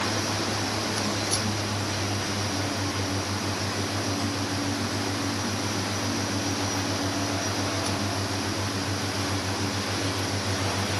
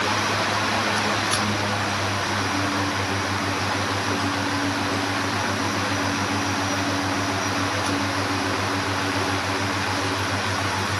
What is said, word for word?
(no speech)